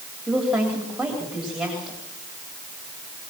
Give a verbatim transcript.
You will find him quite enthusiastic.